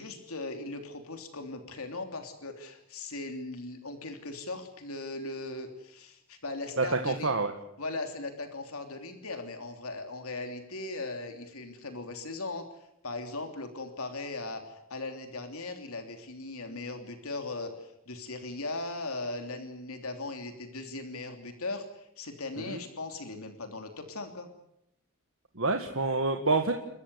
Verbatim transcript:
juste, euh, il le propose comme prénom parce que c'est l- en quelque sorte le, le- bah, la star de L'attaquant l'I- phare, ouais. Voilà, c'est l'attaquant phare de l'Inter, mais en vrai, en réalité, euh, il fait une très mauvaise saison, hein. Par exemple, comparé à, à l'année dernière, il avait fini euh, meilleur buteur euh, de Serie A. Euh, l'année d'avant, il était deuxième meilleur buteur. Cette année, je Mhm. pense, il est même pas dans le top cinq, hein. Ouais, je pense. Bah, en fait,